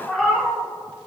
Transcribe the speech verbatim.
(no speech)